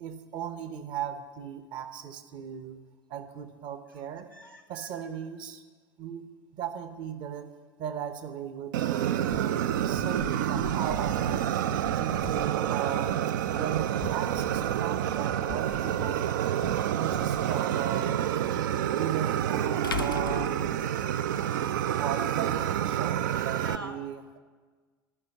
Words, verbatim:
if only they have the access to a good healthcare facilities, we definitely the, the lives away would be saved from poverty due to um, limited access to healthcare or people not just uh, living on uh, medication, like Yeah. the